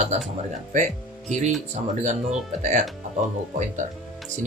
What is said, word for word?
kanan sama dengan V, kiri sama dengan nol P T R atau null pointer.